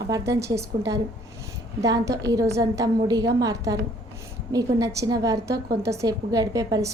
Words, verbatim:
అపార్థం చేసుకుంటారు. దాంతో ఈ రోజంతా మూడీగా మారుతారు. మీకు నచ్చిన వారితో కొంతసేపు గడిపే పరిస్థితి